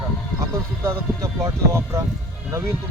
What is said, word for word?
आपण सुद्धा आता तुमच्या प्लॉटला वापरा. नवीन